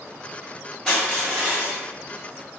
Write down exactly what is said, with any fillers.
(no speech)